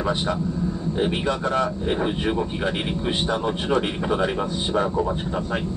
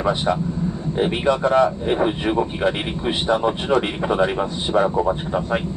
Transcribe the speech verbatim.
ました。右側から エフじゅうご 機が離陸した後の離陸となります。しばらくお待ちください。